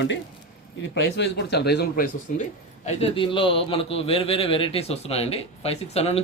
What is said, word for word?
అండి ఇది price wise కూడా చాలా రీజనబుల్ ప్రైస్ వస్తుంది. అయితే దీనిలో మనకు వేరే వేరే వెరైటీస్ వస్తున్నాయండి. Five six hundred